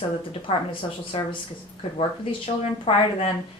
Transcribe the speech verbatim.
so that the Department of Social Services could work with these children. Prior to then,